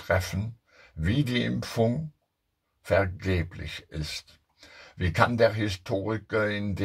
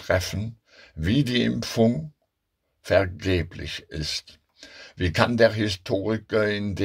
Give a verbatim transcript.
treffen, wie die Impfung vergeblich ist. Wie kann der Historiker in